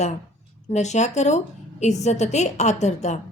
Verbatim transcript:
ਨਸ਼ਾ ਕਰੋ, ਇੱਜ਼ਤ ਤੇ ਆਦਰ ਦਾ।